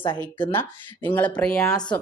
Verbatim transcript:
സഹിക്കുന്ന, നിങ്ങൾ പ്രയാസം